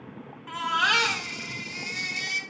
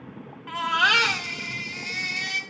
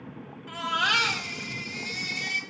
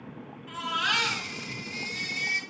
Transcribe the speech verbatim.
(no speech)